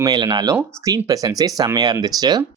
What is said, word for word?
உண்மையிலனாலும் screen ப்ரெசன்ஸே செம்மையாக இருந்துச்சு.